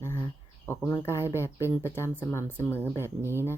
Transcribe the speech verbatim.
นะคะออกกำลังกายแบบเป็นประจำสม่ำเสมอแบบนี้นะ